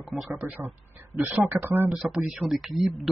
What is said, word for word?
commencera par ça, de cent quatre-vingts de sa position d'équilibre.